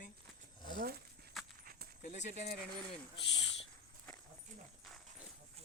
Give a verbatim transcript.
పెళ్లి సెట్ అయినా రెండు వేలు